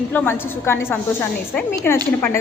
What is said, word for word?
ఇంట్లో మంచి సుఖాన్ని సంతోషాన్ని ఇస్తాయి. మీకు నచ్చిన పండుగ